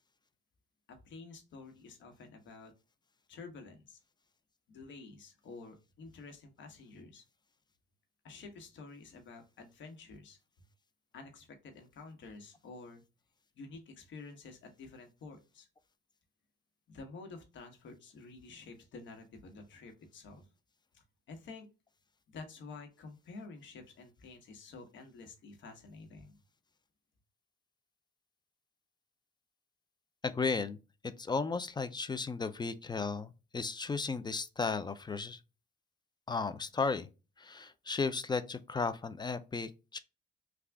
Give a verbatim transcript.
A plane story is often about turbulence, delays, or interesting passengers. A ship story is about adventures, unexpected encounters, or unique experiences at different ports. The mode of transport really shapes the narrative of the trip itself. I think that's why comparing ships and planes is so endlessly fascinating. Agreed. It's almost like choosing the vehicle is choosing the style of your s- um, story. Ships let you craft an epic